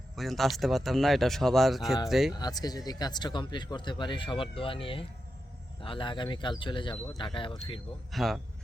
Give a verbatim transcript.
পর্যন্ত আসতে পারতাম না, এটা সবার ক্ষেত্রেই। আজকে যদি কাজটা কমপ্লিট করতে পারি সবার দোয়া নিয়ে, তাহলে আগামীকাল চলে যাব ঢাকায়, আবার ফিরবো। হ্যাঁ।